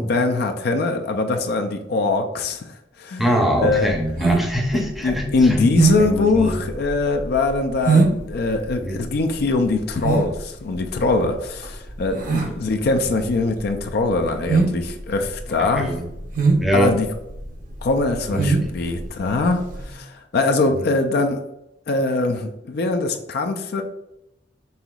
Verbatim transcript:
Ben hat Henne, aber das waren die Orks. Ah, Äh, okay. Ja. in diesem Buch äh, waren da, äh, es ging hier um die Trolls, um die Trolle. Äh, Sie kämpfen hier mit den Trollen eigentlich öfter, aber Ja. die kommen etwas später. Also äh, dann äh, während des Kampfes